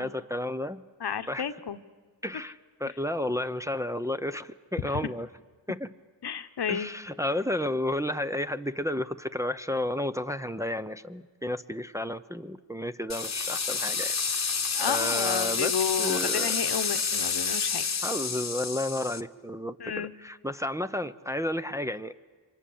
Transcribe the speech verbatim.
هذا الكلام ده عارفاكم. لا والله مش انا والله هم ماشي. عامة لما بقول لح- أي حد كده بياخد فكرة وحشة، وأنا متفهم ده يعني، عشان في ناس كتير فعلا في الكوميونتي ده مش أحسن حاجة يعني. اه آه بس بيبقوا واخدينها هي وما ما بيعملوش حاجة. آه، بالظبط، الله ينور عليك، بالظبط كده. مم. بس عامة عايز أقول لك حاجة يعني،